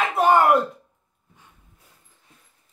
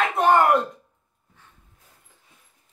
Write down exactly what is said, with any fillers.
Good.